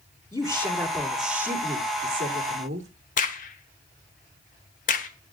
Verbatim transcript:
You shut up or I'll shoot you, he said with an oath.